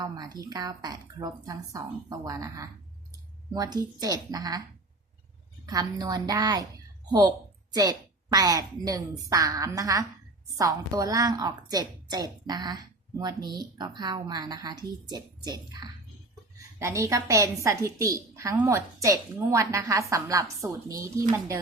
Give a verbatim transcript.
เข้ามาที่เก้าแปดครบทั้งสองตัวนะคะงวดที่เจ็ดนะคะคำนวณได้หก เจ็ด แปด หนึ่ง สามนะคะสองตัวล่างออกเจ็ด เจ็ดนะคะงวดนี้ก็เข้ามานะคะที่เจ็ด เจ็ดค่ะและนี่ก็เป็นสถิติทั้งหมดเจ็ดงวดนะคะสำหรับสูตรนี้ที่มันเดิน